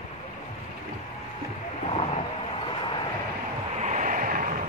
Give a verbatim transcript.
(no speech)